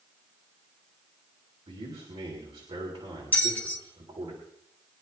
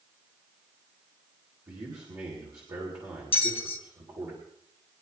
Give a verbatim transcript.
The use made of spare time differs accordingly.